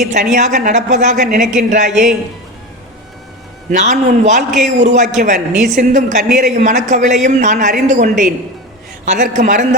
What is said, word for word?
தனியாக நடப்பதாக நினைக்கின்றாயே? நான் உன் வாழ்க்கையை உருவாக்கியவன். நீ சிந்தும் கண்ணீரையும் மனக்கவலையும் நான் அறிந்து கொண்டேன். அதற்கு மருந்து